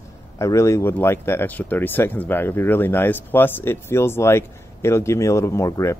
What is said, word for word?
I really would like that extra thirty seconds back. It'd be really nice. Plus, it feels like it'll give me a little bit more grip.